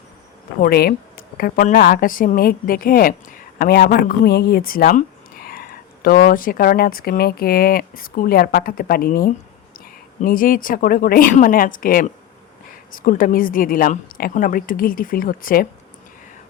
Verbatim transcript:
ভোরে ওঠার পর না আকাশে মেঘ দেখে আমি আবার ঘুমিয়ে গিয়েছিলাম। তো সে কারণে আজকে মেয়েকে স্কুলে আর পাঠাতে পারিনি। নিজেই ইচ্ছা করে করে মানে আজকে স্কুলটা মিস দিয়ে দিলাম। এখন আবার একটু গিল্টি ফিল হচ্ছে।